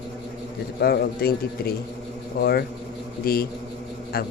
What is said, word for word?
to the power of twenty-three, or the